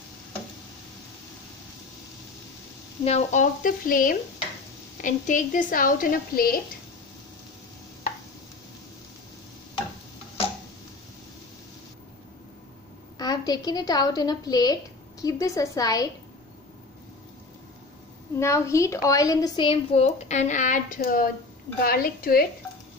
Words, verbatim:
Now off the flame and take this out in a plate. I have taken it out in a plate. Keep this aside. Now heat oil in the same wok and add uh, garlic to it.